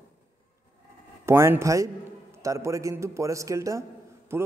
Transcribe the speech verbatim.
point five तारपरे किन्तु परेर स्केलटा पुरो